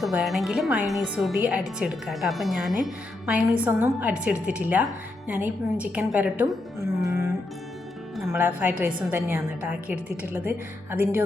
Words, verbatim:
വേണമെങ്കിൽ മയോണൈസ് കൂടി അടിച്ചെടുക്കാം കേട്ടോ. അപ്പം ഞാൻ മയോണൈസൊന്നും അടിച്ചെടുത്തിട്ടില്ല. ഞാൻ ഈ ചിക്കൻ പെരട്ടും നമ്മളെ ഫ്രൈഡ് റൈസും തന്നെയാണ് കേട്ടോ ആക്കിയെടുത്തിട്ടുള്ളത്. അതിൻ്റെ